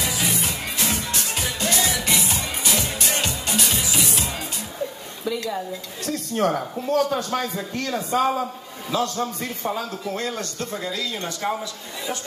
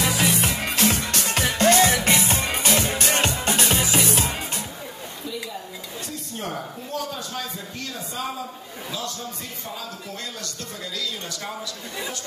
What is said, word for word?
Sim, senhora. Como outras mães aqui na sala, nós vamos ir falando com elas devagarinho, nas calmas.